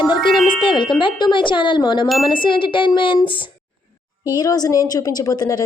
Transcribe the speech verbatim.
అందరికీ నమస్తే, welcome back to my channel మౌనమా మనసు ఎంటర్టైన్మెంట్స్. ఈరోజు నేను చూపించబోతున్న